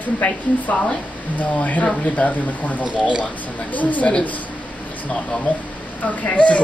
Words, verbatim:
From biking falling? No, I hit oh. it really badly in the corner of a wall once, and like, since then it's it's not normal. Okay. It's